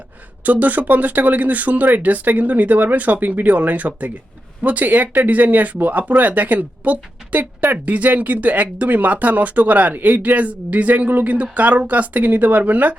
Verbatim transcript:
চোদ্দোশো পঞ্চাশ টাকা হলে কিন্তু সুন্দর এই ড্রেসটা কিন্তু নিতে পারবেন শপিং ভিডিও অনলাইন শপ থেকে। হচ্ছে একটা ডিজাইন নিয়ে আসবো, আপুরা দেখেন প্রত্যেকটা ডিজাইন কিন্তু একদমই মাথা নষ্ট করা। আর এই ড্রেস ডিজাইনগুলো কিন্তু কারোর কাছ থেকে নিতে পারবেন না,